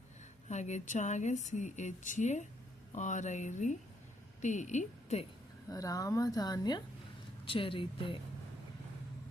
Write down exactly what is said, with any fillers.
ಹಾಗೆ ಚಾಗೆ C H A R I ರಿ T E ತೆ ರಾಮಧಾನ್ಯ ಚರಿತೆ.